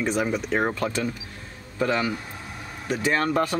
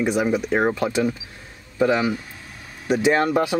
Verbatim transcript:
because I haven't got the aerial plugged in. But um, the down button